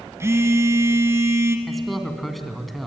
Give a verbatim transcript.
I still have approached the hotel.